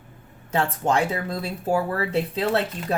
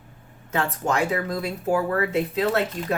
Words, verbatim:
That's why they're moving forward. They feel like you guys